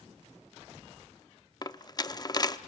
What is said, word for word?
(no speech)